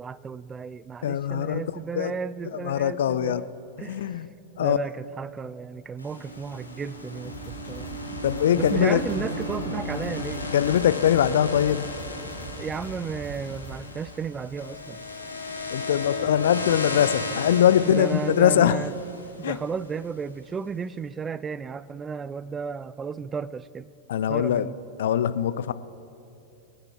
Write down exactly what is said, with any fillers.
قعدت اقول بقى ايه، يا معلش انا نهارك اسف ابيض، انا اسف يا انا نهارك اسف. ابيض. لا لا، اه. كانت حركة يعني، كان موقف محرج جدا يا اسطى الصراحة. طب ايه بس مش عارف كلمتك؟ الناس كانت واقفة تضحك عليا ليه. كلمتك تاني بعدها طيب؟ يا عم ما ما عرفتهاش تاني بعديها اصلا. انت نط- انا نقلت من المدرسه، اقل واجب تاني ده من انا ده المدرسه. انا ده خلاص، ده يبقى بقت بتشوفني تمشي من الشارع تاني، عارفه ان انا الواد ده خلاص مطرطش كده، انا طايره اقول منه. لك اقول لك موقف